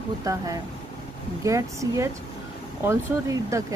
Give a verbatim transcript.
होता है। Gate C H also read the